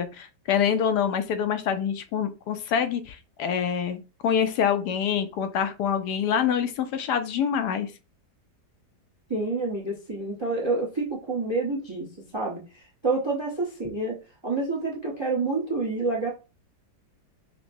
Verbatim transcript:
querendo ou não, mais cedo ou mais tarde a gente con- consegue é, conhecer alguém, contar com alguém. Lá não, eles são fechados demais. Sim, amiga, sim. Então eu, eu fico com medo disso, sabe? Então eu tô nessa assim. É, ao mesmo tempo que eu quero muito ir, largar